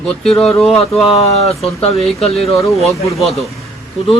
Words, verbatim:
ಗೊತ್ತಿರೋರು ಅಥವಾ ಸ್ವಂತ ವೆಹಿಕಲ್ ಇರೋರು ಹೋಗ್ಬಿಡ್ಬೋದು. ಕುದೂರು